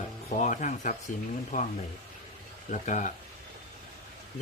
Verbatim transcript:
ขอทั้งทรัพย์สินเงินทองเลยแล้วก็